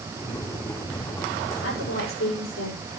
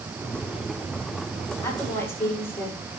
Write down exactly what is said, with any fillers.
Aku mau experience dia.